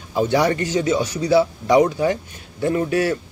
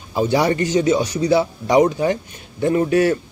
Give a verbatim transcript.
आ jar किसी जदि असुविधा डाउट थाए देन गोटे